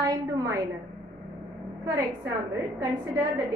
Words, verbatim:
into minor. For example, consider the